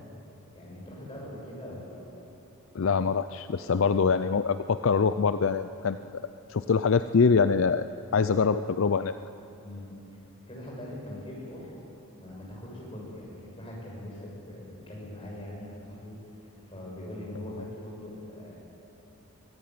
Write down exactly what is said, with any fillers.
لا ما رحتش، بس برضه يعني ممكن بفكر اروح برضه يعني، كان شفت له حاجات كتير يعني، عايز اجرب التجربه هناك. مم. كذا حد قال لي كان في اوفر وما تاخدش كله، يعني واحد كان لسه بيتكلم معايا يعني صاحبي، فبيقول لي ان هو كان بياخد